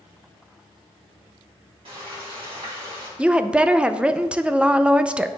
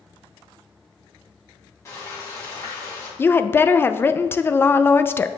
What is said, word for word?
You had better have written to the law lords to